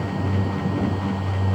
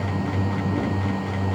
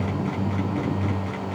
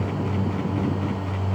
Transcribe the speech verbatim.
(no speech)